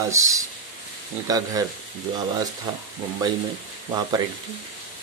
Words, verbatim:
इनका घर जो आवास था मुंबई में, वहाँ पर एंट्री